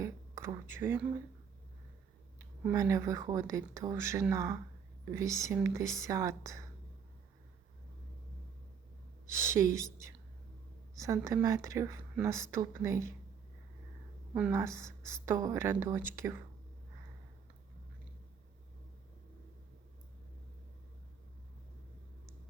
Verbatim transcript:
Викручуємо. У мене виходить довжина вісімдесят шість сантиметрів. Наступний у нас сто рядочків.